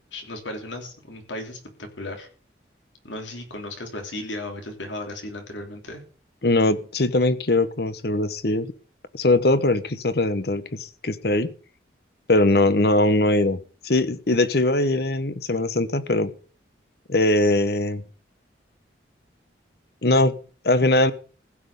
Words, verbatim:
Nos parece unas- un país espectacular. No sé si conozcas Brasilia o hayas viajado a Brasil anteriormente. No, sí, también quiero conocer Brasil, sobre todo por el Cristo Redentor que, es- que está ahí, pero no, no, aún no he ido. Sí, y de hecho iba a ir en Semana Santa, pero eh, no, al final.